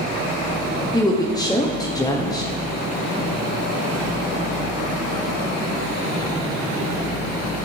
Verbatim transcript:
You will be choked to judge.